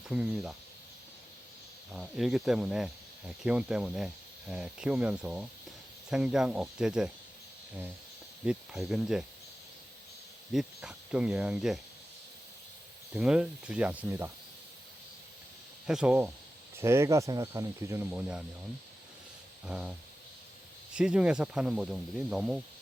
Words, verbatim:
품입니다. 아, 일기 때문에, 기온 때문에 키우면서 생장 억제제 및 밝은제 및 각종 영양제 등을 주지 않습니다. 해서 제가 생각하는 기준은 뭐냐 하면 아, 시중에서 파는 모종들이 너무